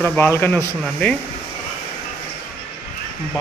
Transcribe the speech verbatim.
ఇక్కడ బాల్కనీ వస్తుందండి.